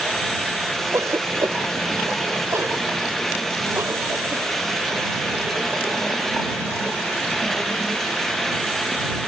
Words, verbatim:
(no speech)